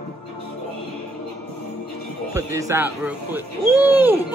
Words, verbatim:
Put this out real quick. Ooh!